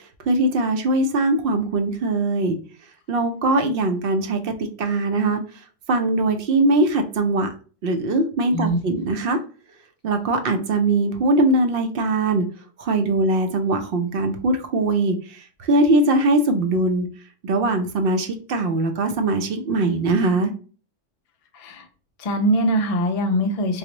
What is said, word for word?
เพื่อที่จะช่วยสร้างความคุ้นเคย แล้วก็อีกอย่างการใช้กติกานะคะ ฟังโดยที่ไม่ขัดจังหวะ หรือไม่ตัดสินนะคะ แล้วก็อาจจะมีผู้ดำเนินรายการคอยดูแลจังหวะของการพูดคุย เพื่อที่จะให้สมดุลระหว่างสมาชิกเก่า แล้วก็สมาชิกใหม่นะคะ ฉันเนี่ยนะคะยังไม่เคย ช